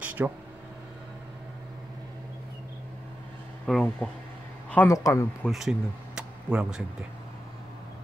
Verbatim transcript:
시죠? 이런 거 한옥 가면 볼 수 있는 모양새인데